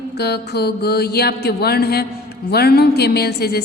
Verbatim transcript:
क ख ग ये आपके वर्ण है। वर्णों के मेल से जैसे